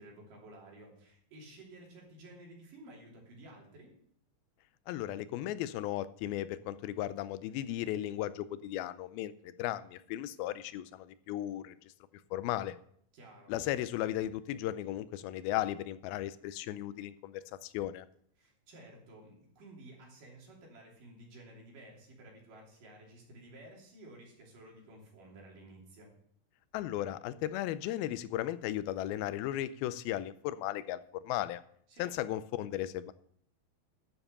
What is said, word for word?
del vocabolario. E scegliere certi generi di film aiuta più di altri? Allora, le commedie sono ottime per quanto riguarda modi di dire e il linguaggio quotidiano, mentre drammi e film storici usano di più un registro più formale. La Chiaro. serie sulla vita di tutti i giorni comunque sono ideali per imparare espressioni utili in conversazione. Certo, quindi ha senso alternare film di generi diversi per abituarsi a registri diversi o rischia solo di confondere all'inizio? Allora, alternare generi sicuramente aiuta ad allenare l'orecchio sia all'informale che al formale, senza Sì. confondere se